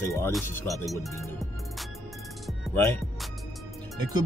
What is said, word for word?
they were already subscribed, they wouldn't be new. Right? It could